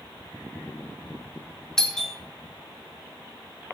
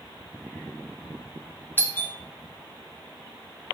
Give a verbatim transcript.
(no speech)